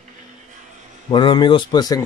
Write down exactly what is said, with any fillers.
Bueno amigos, pues en